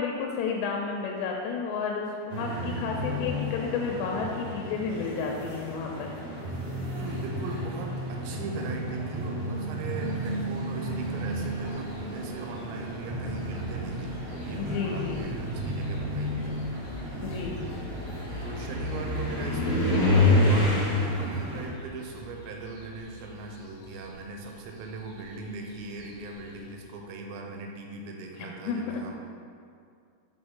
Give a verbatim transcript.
बिल्कुल सही दाम में मिल जाता है और वहाँ की खासियत ये कि कभी कभी बाहर की चीज़ें भी मिल जाती हैं वहाँ पर। बिल्कुल बहुत अच्छी वैरायटी थी और बहुत सारे हेडफोन और स्पीकर ऐसे थे जो जैसे ऑनलाइन या कहीं मिलते नहीं। जी जी जी। तो शनिवार को मेरा इसमें सुबह पैदल मैंने चलना शुरू किया। मैंने सबसे पहले वो बिल्डिंग देखी, एयर इंडिया बिल्डिंग, जिसको कई बार मैंने टीवी पे देखा था।